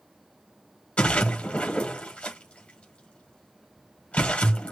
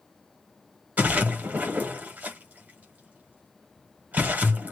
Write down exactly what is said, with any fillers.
(no speech)